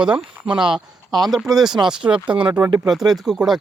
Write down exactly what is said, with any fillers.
పదం మన ఆంధ్రప్రదేశ్ రాష్ట్ర వ్యాప్తంగా ఉన్నటువంటి ప్రతి రైతుకు కూడా